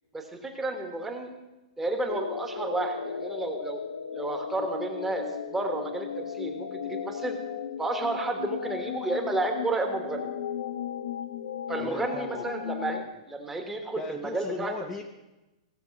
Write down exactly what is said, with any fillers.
بس الفكره ان المغني تقريبا هو بيبقى اشهر واحد. يعني انا لو لو لو هختار ما بين ناس بره مجال التمثيل ممكن تيجي تمثل، فاشهر حد ممكن اجيبه يا اما لاعب كوره يا اما مغني. فالمغني مثلا لما لما يجي يدخل في المجال بتاع